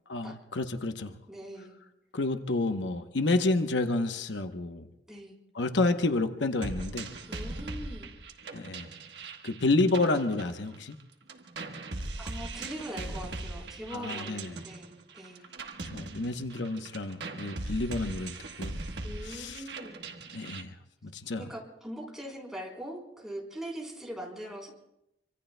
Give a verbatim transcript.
아 그렇죠, 그렇죠. 네. 그리고 또 뭐 이매진 드래곤스라고 네. 얼터너티브 록 밴드가 있는데 음. 네. 그 빌리버라는 노래 아세요 혹시? 아 들으면 알 것 같아요. 제목은 아 네네. 모르겠는데 네. 그래서 이매진 드래곤스랑 이 빌리버라는 노래를 듣고 음. 예예. 뭐 진짜 그러니까 반복 재생 말고 그 플레이리스트를 만들어서